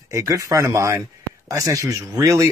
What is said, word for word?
A good friend of mine, last night she was really